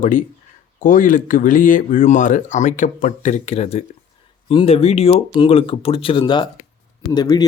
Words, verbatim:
படி கோயிலுக்கு வெளியே விழுமாறு அமைக்கப்பட்டிருக்கிறது. இந்த வீடியோ உங்களுக்கு பிடிச்சிருந்தா இந்த வீடியோ